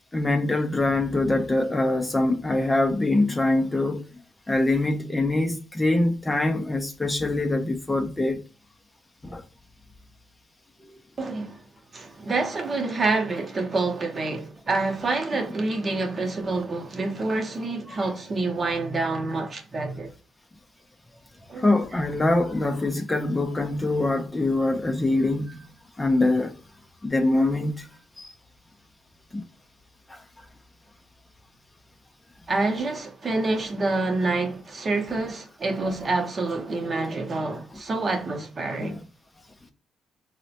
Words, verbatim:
mental drawn to that uh, some I have been trying to uh, limit any screen time, especially the before bed. That's a good habit to cultivate. I find that reading a physical book before sleep helps me wind down much better. Oh, I love the physical book and to what you are reading and uh, the moment. I just finished The Night Circus. It was absolutely magical, so atmospheric.